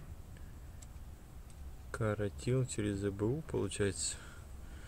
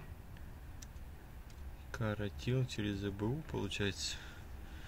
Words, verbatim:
Каротин через ЗБУ, получается.